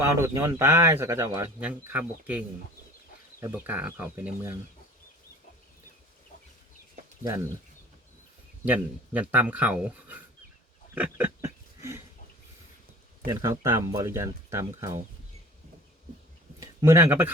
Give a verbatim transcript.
เอารถยนต์ไปสักกะจะว่ายังขับบ่เก่งแล้วบ่กล้าเอาเข้าไปในเมืองยันยันยันตามเขายันเขาตามบริยันตามเขามือนั่งก็ไป